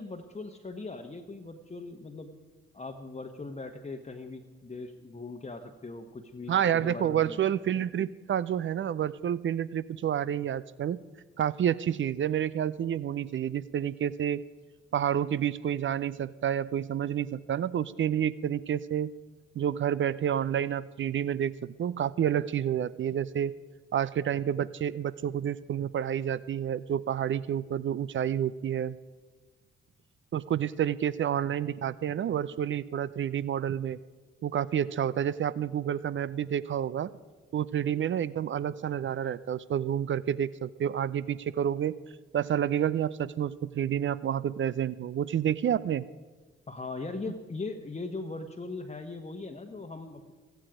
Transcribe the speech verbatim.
Virtual study आ रही है कोई वर्चुअल, मतलब आप वर्चुअल बैठ के कहीं भी देश घूम के आ सकते हो, कुछ भी हाँ यार, उसके देखो बारे में वर्चुअल बताओ। फील्ड ट्रिप का जो है ना, वर्चुअल फील्ड ट्रिप जो आ रही है आजकल, काफी अच्छी चीज है। मेरे ख्याल से ये होनी चाहिए। जिस तरीके से पहाड़ों के बीच कोई जा नहीं सकता या कोई समझ नहीं सकता ना, तो उसके लिए एक तरीके से जो घर बैठे ऑनलाइन आप थ्री डी में देख सकते हो, काफी अलग चीज हो जाती है। जैसे आज के टाइम पे बच्चे बच्चों को जो स्कूल में पढ़ाई जाती है, जो पहाड़ी के ऊपर जो ऊंचाई होती है, तो उसको जिस तरीके से ऑनलाइन दिखाते हैं ना, वर्चुअली थोड़ा थ्री डी मॉडल में, वो काफी अच्छा होता है। जैसे आपने गूगल का मैप भी देखा होगा, तो थ्री डी में ना एकदम अलग सा नज़ारा रहता है, उसका जूम करके देख सकते हो, आगे पीछे करोगे तो ऐसा लगेगा कि आप सच में उसको थ्री डी में आप वहां पे प्रेजेंट हो। वो चीज़ देखी है आपने? हाँ यार, ये ये ये जो वर्चुअल है, ये वही है ना जो हम